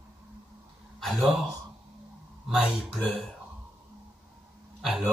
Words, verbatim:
Alors, Maï pleure. Alors,